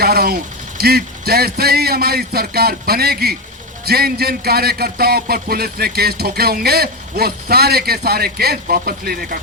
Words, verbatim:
चाह रहा हूं कि जैसे ही हमारी सरकार बनेगी, जिन जिन कार्यकर्ताओं पर पुलिस ने केस ठोके होंगे वो सारे के सारे केस वापस लेने का